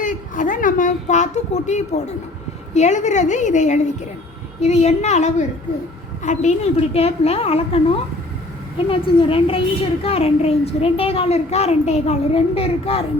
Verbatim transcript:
அதை நம்ம பார்த்து கூட்டி போடணும். எழுதுறது இதை எழுதிக்கிறேன், இது என்ன அளவு இருக்குது அப்படின்னு இப்படி டேப்பில் அளக்கணும். என்ன வச்சுங்க, ரெண்டரை இன்ச் இருக்கா, ரெண்டரை இன்ச், ரெண்டே கால் இருக்கா, ரெண்டே கால், ரெண்டு இருக்கா, ரெண்டு